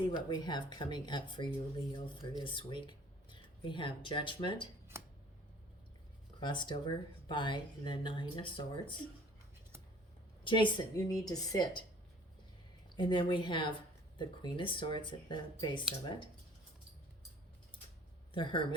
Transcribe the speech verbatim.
See what we have coming up for you, Leo, for this week. We have Judgment, crossed over by the Nine of Swords. Jason, you need to sit. And then we have the Queen of Swords at the base of it. The Hermit.